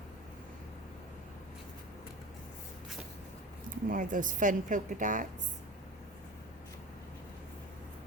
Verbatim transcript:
More of those fun polka dots.